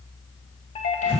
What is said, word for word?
(no speech)